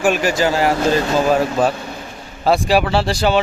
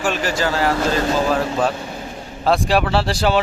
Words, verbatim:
সকলকে জানাই আন্তরিক মোবারকবাদ। আজকে আপনাদের সামনে